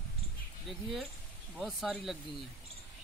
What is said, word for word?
देखिए बहुत सारी लग गई हैं।